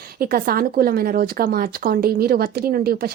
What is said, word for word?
ఇక సానుకూలమైన రోజుగా మార్చుకోండి. మీరు ఒత్తిడి నుండి ఉపశమనం